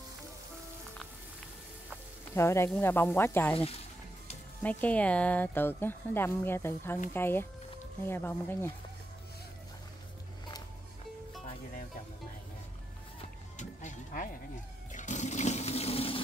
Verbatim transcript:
Trời ơi, đây cũng ra bông quá trời nè. Mấy cái uh, tược á, nó đâm ra từ thân cây á, nó ra bông cả nhà. Khoai dưa leo trồng lần này thấy không thái rồi cả nhà.